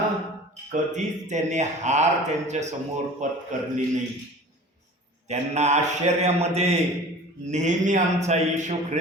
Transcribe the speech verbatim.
कधीच त्याने हार त्यांच्यासमोर पत्करली नाही. त्यांना आश्चर्यामध्ये नेहमी आमचा येशू ख्रिस्त